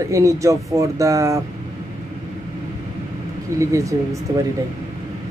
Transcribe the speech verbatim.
any job for the কি লিখেছে বুঝতে পারি নাই